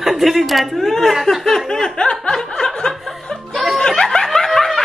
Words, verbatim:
Dali dati, hindi ko yata kaya.